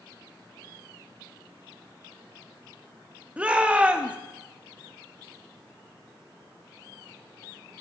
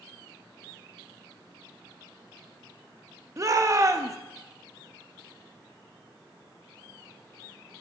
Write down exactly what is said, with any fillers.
Land!